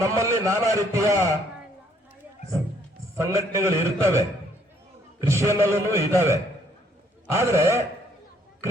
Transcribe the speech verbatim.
ನಮ್ಮಲ್ಲಿ ನಾನಾ ರೀತಿಯ ಸಂಘಟನೆಗಳು ಇರ್ತವೆ, ಕ್ರಿಶ್ಚಿಯನ್ ಅಲ್ಲೂ ಇದಾವೆ. ಆದ್ರೆ